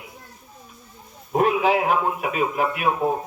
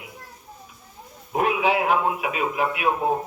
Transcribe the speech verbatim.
भूल गए हम उन सभी उपलब्धियों को